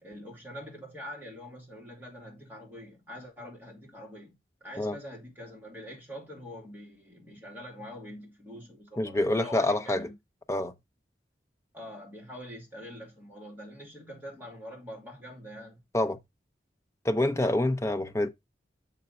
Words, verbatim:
الاوبشنات بتبقى فيه عاليه، اللي هو مثلا يقول لك لا ده انا هديك عربيه، عايز عربيه هديك عربيه، عايز اه كذا هديك كذا. ما بيلاقيك شاطر هو بي... بيشغلك معاه وبيديك فلوس مش وبيظبط بيقول لك لا على حواليك حاجة. يعني. اه اه بيحاول يستغلك في الموضوع ده، لان الشركه بتطلع من وراك بارباح جامده يعني. طبعا. طب وانت وانت يا ابو حميد،